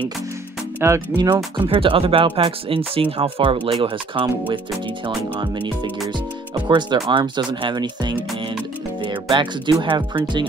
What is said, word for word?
Uh, you know, compared to other battle packs, and seeing how far LEGO has come with their detailing on minifigures. Of course, their arms doesn't have anything, and their backs do have printing